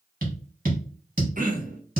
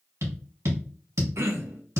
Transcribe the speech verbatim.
(no speech)